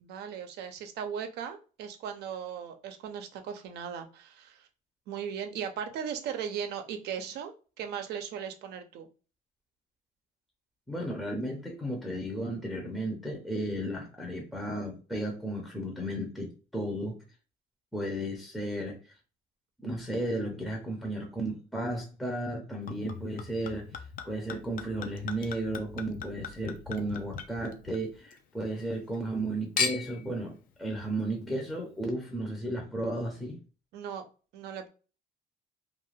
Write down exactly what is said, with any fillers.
Vale, o sea, si está hueca es cuando es cuando está cocinada. Muy bien. Y aparte de este relleno y queso, ¿qué más le sueles poner tú? Bueno, realmente, como te digo anteriormente, eh, la arepa pega con absolutamente todo. Puede ser, no sé, lo quieres acompañar con pasta, también puede ser, puede ser con frijoles negros, como puede ser con aguacate, puede ser con jamón y queso. Bueno, el jamón y queso, uff, no sé si lo has probado así. No, no le.